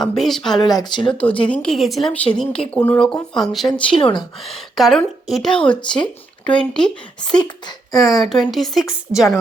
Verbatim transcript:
বেশ ভালো লাগছিল। তো যেদিনকে গেছিলাম সেদিনকে কোনো রকম ফাংশন ছিল না, কারণ এটা হচ্ছে twenty sixth twenty six January.